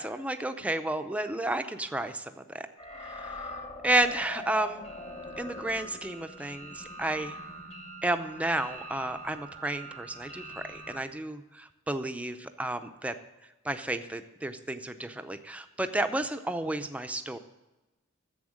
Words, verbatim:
So I'm like, "Okay, well, let le I can try some of that." And, um, in the grand scheme of things, I am now, uh, I'm a praying person. I do pray, and I do believe, um, that by faith that there's things are differently. But that wasn't always my story.